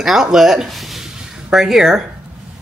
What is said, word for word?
outlet right here